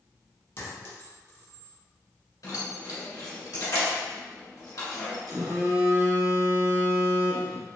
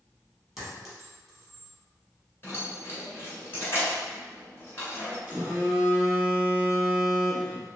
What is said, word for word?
(no speech)